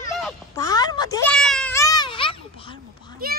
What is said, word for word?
बाहर मत बाहर मत बाहर